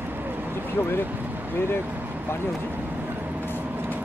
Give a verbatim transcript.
비가 왜 이래, 왜 이래 많이 오지?